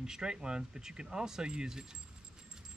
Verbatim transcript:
straight lines, but you can also use it